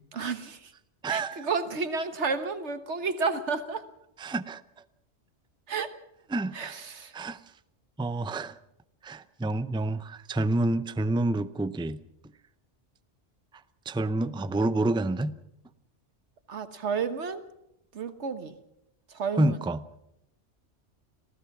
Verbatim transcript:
그건 그냥 젊은 물고기잖아. 어, 영, 영, 젊은, 젊은 물고기. 젊은, 아, 모르, 모르겠는데? 아, 젊은 물고기. 젊은. 그러니까.